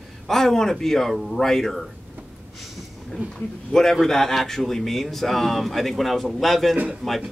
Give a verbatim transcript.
I want to be a writer. Whatever that actually means. Um, I think when I was eleven, my